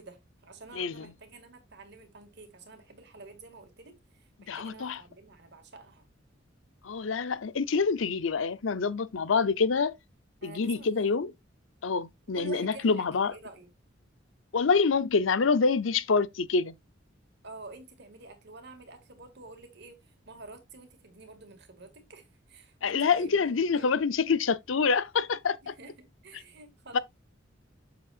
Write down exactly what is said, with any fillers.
ده عشان اعرف انا لازم. محتاجه ان انا اتعلم البانكيك، عشان انا بحب الحلويات زي ما قلت لك. ده محتاجه هو ان انا تحفه. اتعلمها، انا بعشقها. اه لا لا، انت لازم تجيلي بقى، يعني احنا نظبط مع بعض كده، انا تجيلي لازم كده اجيلك. يوم. اه ن- كل ن- واحد ناكله يعمل مع اكله، ايه بعض. رايك؟ والله ممكن نعمله زي الديش بارتي كده. اه، انت تعملي اكل وانا اعمل اكل برضو، واقول لك ايه مهاراتي، وانت تديني برضو من خبرتك. لا انت اللي وتفهميني هتديني الخبرات، الدنيا. انت شكلك شطوره. خلاص.